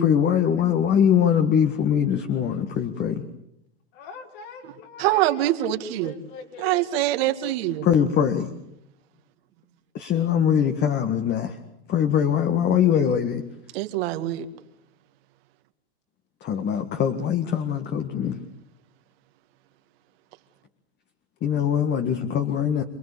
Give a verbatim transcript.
Pray, why, why, why you want to beef with me this morning? Pray, pray. How am I beefing with you? I ain't saying that to you. Pray, pray. Since I'm reading comments now. Pray, pray. Why, why, why you acting like that? It's like weird. Talking about coke. Why you talking about coke to me? You know what? I'm gonna do some coke right now.